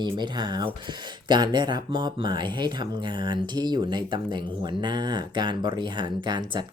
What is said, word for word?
มีไม้เท้าการได้รับมอบหมายให้ทำงานที่อยู่ในตำแหน่งหัวหน้าการบริหารการจัด